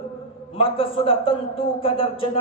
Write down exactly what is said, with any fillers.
maka sudah tentu kadar jenazah